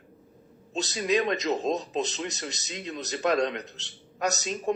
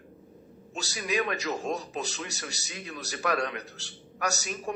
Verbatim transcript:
O cinema de horror possui seus signos e parâmetros, assim como